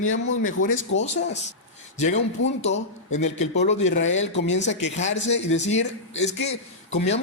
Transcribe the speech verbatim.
teníamos mejores cosas. Llega un punto en el que el pueblo de Israel comienza a quejarse y decir, es que comíamos